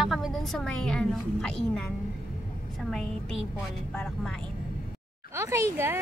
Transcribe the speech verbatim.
Kami dun sa may ano, kainan, sa may table para kumain. Okay guys.